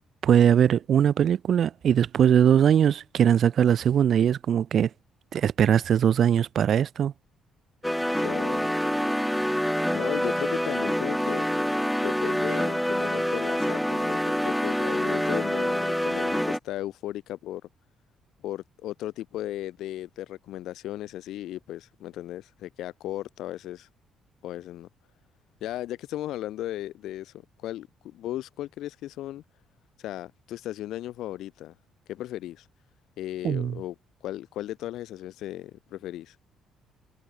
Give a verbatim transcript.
Puede haber una película y después de dos años quieran sacar la segunda y es como que te esperaste dos años para esto. No, yo creo que también como que depende como mucho de la saga, ¿no? Yo creo que ahorita todo el mundo está eufórica por, por otro tipo de, de, de recomendaciones y así, y pues, ¿me entendés? Se queda corta a veces, o a veces no. Ya, ya que estamos hablando de, de eso, ¿cuál, cu- vos cuál crees que son, o sea, tu estación de año favorita? ¿Qué preferís? Eh, Uh, o cuál, cuál de todas las estaciones te preferís?